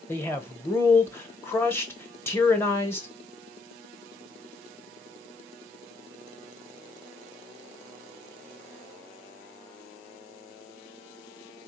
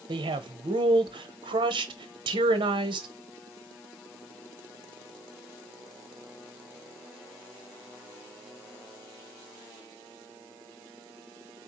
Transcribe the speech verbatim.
They have ruled, crushed, tyrannized.